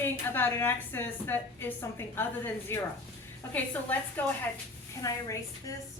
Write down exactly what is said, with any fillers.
about an axis that is something other than zero. Okay, so let's go ahead. Can I erase this?